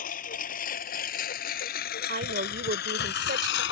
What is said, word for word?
I know you will do him such